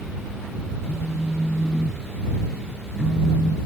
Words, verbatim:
(no speech)